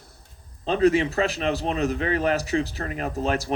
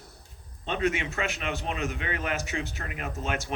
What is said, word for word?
under the impression I was one of the very last troops turning out the lights.